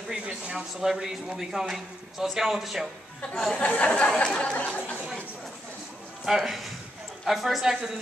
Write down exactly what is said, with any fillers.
Previous announced celebrities will be coming, so let's get on with the show. Our, our first act of the